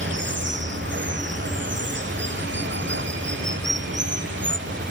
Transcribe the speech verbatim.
(no speech)